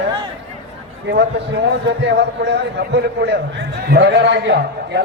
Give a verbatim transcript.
ಇವತ್ತು ಶಿವ ಜೊತೆ ಯಾವತ್ತು ಕುಡಿಯ ಹಬ್ಬಲಿ ಕುಡಿಯ